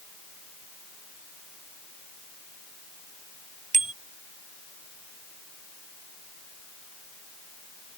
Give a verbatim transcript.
(no speech)